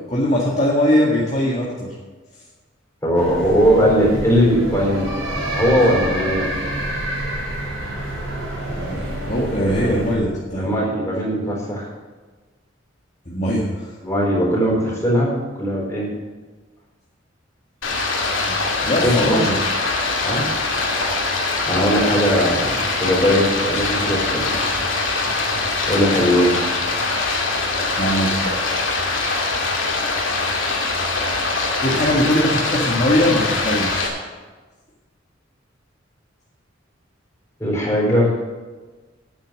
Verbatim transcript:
كل ما تحط عليه ميه بيطير اكتر. طب هو بقى اللي بيتقلب ولا هو ولا هو هي الميه الميه يبقى مين اللي بتوسخ؟ الميه الميه يبقى كل ما بتغسلها كل ما بايه؟ لا ده موضوع ها؟ انا حاجه كده باين ولا حلوه دي حاجه كل ما بتستخدم الميه بتتغير. الحاجه